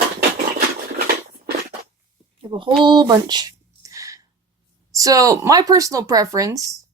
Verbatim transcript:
I have a whole bunch. So, my personal preference